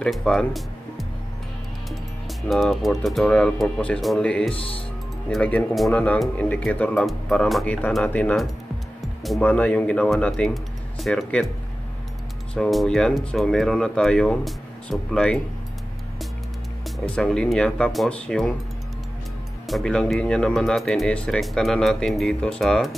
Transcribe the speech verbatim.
electric fan na for tutorial purposes only is nilagyan ko muna ng indicator lamp para makita natin na gumana yung ginawa nating circuit. So yan, so meron na tayong supply, isang linya, tapos yung kabilang linya naman natin is rekta na natin dito sa